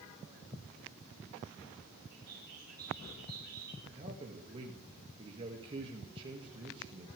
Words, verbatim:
It happened that late, but he got occasion to change the instrument.